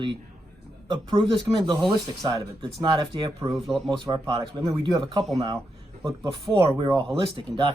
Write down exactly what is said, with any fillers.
We approve this command, the holistic side of it. That's not F D A approved, most of our products. I mean, we do have a couple now, but before we were all holistic and documented.